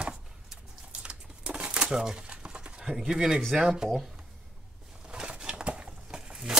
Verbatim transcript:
So, I'll give you an example. You